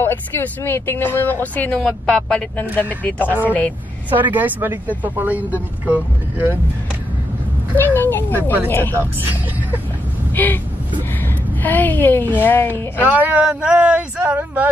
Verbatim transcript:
Oh, excuse me, tingnan mo naman kung sinong magpapalit ng damit dito kasi so, late. Sorry guys, baligtad pa pala yung damit ko. Ayan. Nagpalit sa taxi. Ay, ay, ay. So, ayun. Ay, sa akin ba?